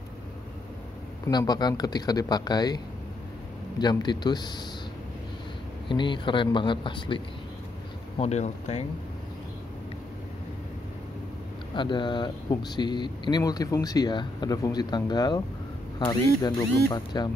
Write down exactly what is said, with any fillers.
Penampakan ketika dipakai. Jam Titus. Ini keren banget asli. Model tank. Ada fungsi, ini multifungsi ya. Ada fungsi tanggal, hari, dan dua puluh empat jam.